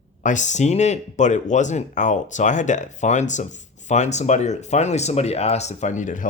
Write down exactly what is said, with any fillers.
I seen it, but it wasn't out, so I had to find some find somebody or finally somebody asked if I needed help.